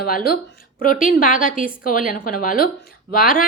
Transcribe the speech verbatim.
వాళ్ళు, ప్రోటీన్ బాగా తీసుకోవాలి అనుకున్న వాళ్ళు వారానికి